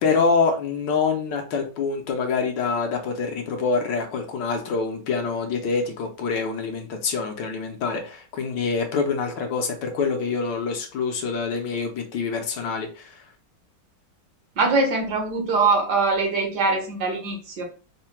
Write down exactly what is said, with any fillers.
però non a tal punto magari da da poter riproporre a qualcun altro un piano dietetico oppure un'alimentazione, un piano alimentare. Quindi è proprio un'altra cosa, è per quello che io l'ho l'ho escluso da dai miei obiettivi personali. Ma tu hai sempre avuto, eh, le idee chiare sin dall'inizio?